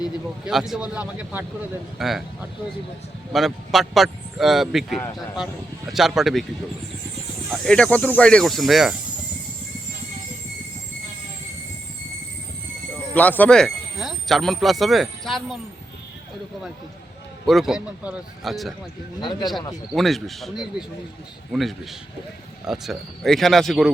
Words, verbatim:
দিয়ে দিব। কেউ যদি বলে আমাকে পাট করে দেন, হ্যাঁ পাট করে দিব, মানে পাট পাট বিক্রি, চার পাটে বিক্রি করব। এটা কতটুকু আইডিয়া করছেন ভাইয়া? প্লাস হবে, হ্যাঁ চার মন প্লাস হবে, চার মন এরকম আর কি, ওরকম। আচ্ছা উনিশ বিশ উনিশ বিশ উনিশ বিশ আচ্ছা। এখানে আছে গরু